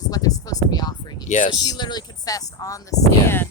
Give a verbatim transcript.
what they're supposed to be offering you. Yes. So she literally confessed on the stand. Yeah.